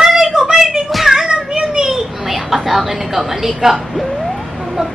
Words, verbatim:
Malay ko ba? Hindi ko nga alam yun eh. Maya ka sa akin, nagkamali ka.